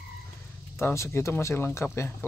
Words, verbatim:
Tahun segitu masih lengkap ya.